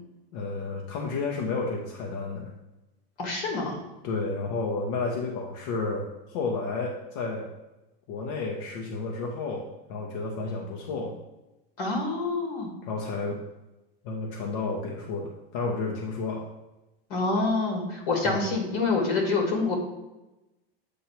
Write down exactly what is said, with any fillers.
呃，他们之间是没有这个菜单的。哦，是吗？对，然后麦辣鸡腿堡是后来在国内实行了之后，然后觉得反响不错，哦然后才呃传到给出的。当然我这是听说啊。哦，我相嗯信，因为我觉得只有中国